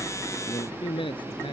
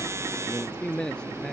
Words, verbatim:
and then a few minutes to pack